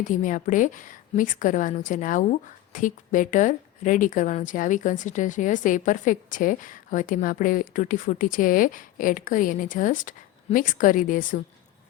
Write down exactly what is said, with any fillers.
ધીમે આપણે મિક્સ કરવાનું છે ને આવું થીક બેટર રેડી કરવાનું છે. આવી કન્સિસ્ટન્સી હશે એ પરફેક્ટ છે. હવે તેમાં આપણે તૂટી ફૂટી છે એ એડ કરી અને જસ્ટ મિક્સ કરી દઈશું.